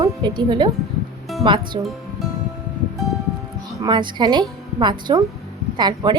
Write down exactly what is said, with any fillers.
এটি হলো বাথরুম, মাঝখানে বাথরুম, তারপরে